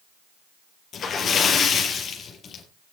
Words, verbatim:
(no speech)